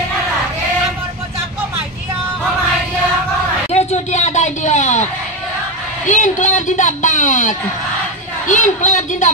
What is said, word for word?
Inkilab Jidabat. Inkilab Jidabat.